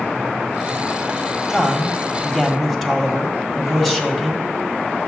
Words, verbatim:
"John," began Ruth Tolliver, her voice shaking.